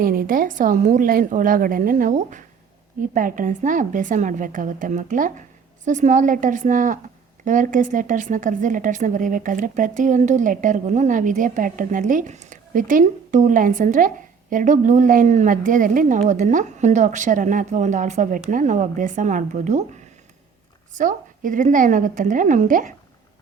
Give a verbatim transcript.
ಏನಿದೆ ಸೊ ಆ ಮೂರು ಲೈನ್ ಒಳಗಡೆ ನಾವು ಈ ಪ್ಯಾಟರ್ನ್ಸ್ನ ಅಭ್ಯಾಸ ಮಾಡಬೇಕಾಗುತ್ತೆ ಮಕ್ಕಳ. So small ಲೆಟರ್ಸ್ನ, lower case ಲೆಟರ್ಸ್ನ, cursive ಲೆಟರ್ಸ್ನ ಬರೀಬೇಕಾದ್ರೆ ಪ್ರತಿಯೊಂದು ಲೆಟರ್ಗೂ ನಾವು ಇದೇ ಪ್ಯಾಟರ್ನಲ್ಲಿ ವಿತಿನ್ ಟೂ ಲೈನ್ಸ್ ಅಂದರೆ ಎರಡು ಬ್ಲೂ ಲೈನ್ ಮಧ್ಯದಲ್ಲಿ ನಾವು ಅದನ್ನು ಒಂದು ಅಕ್ಷರನ ಅಥವಾ ಒಂದು ಆಲ್ಫಾಬೆಟ್ನ ನಾವು ಅಭ್ಯಾಸ ಮಾಡ್ಬೋದು. ಸೊ ಇದರಿಂದ ಏನಾಗುತ್ತೆ ಅಂದರೆ ನಮಗೆ